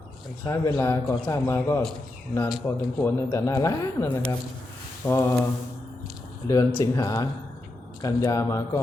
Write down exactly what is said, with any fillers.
ใช้เวลาก่อสร้างมาก็นานพอสมควรตั้งแต่หน้าแล้งนั่นนะครับพอเดือนสิงหากันยามาก็